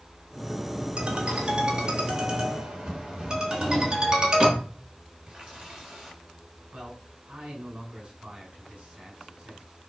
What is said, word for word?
Well, I no longer aspire to this sad success.